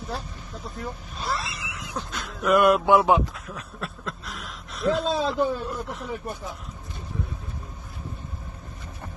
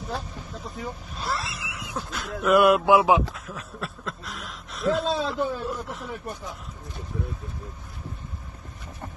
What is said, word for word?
¿Te ha cocido? Eh, palma. Mira la cosa en el costa.